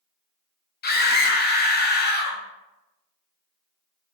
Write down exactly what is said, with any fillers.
(no speech)